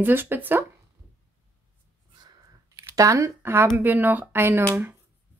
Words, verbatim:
Pinselspitze. Dann haben wir noch eine